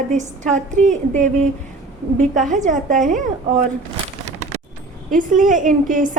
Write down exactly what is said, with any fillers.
अधिष्ठात्री देवी भी कहा जाता है और इसलिए इनकी